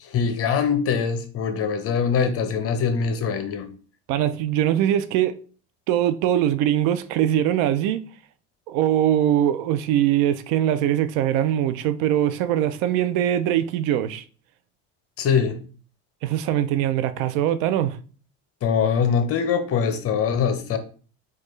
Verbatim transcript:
Gigantes. Uy, yo esa es una habitación así en mi sueño. Panas, yo yo no sé si es que todo- todos los gringos crecieron así o, o si es que en las series exageran mucho, pero ¿se acuerdas también de Drake y Josh? Sí, Esos también tenían mera casota, ¿no? todos, no te digo pues todos hasta.